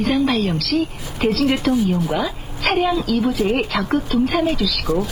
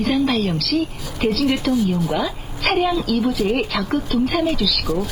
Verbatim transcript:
이상 발령 시 대중교통 이용과 차량 이부제에 적극 동참해 주시고